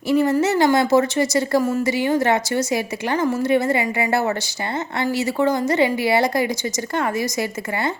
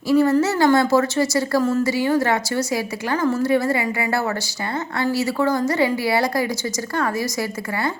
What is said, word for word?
இனி வந்து நம்ம பொரிச்சு வச்சுருக்க முந்திரியும் திராட்சையும் சேர்த்துக்கலாம். நான் முந்திரியை வந்து ரெண்டு ரெண்டாக உடச்சிட்டேன். அண்ட் இது கூட வந்து ரெண்டு ஏலக்காய் இடித்து வச்சுருக்கேன், அதையும் சேர்த்துக்கிறேன்.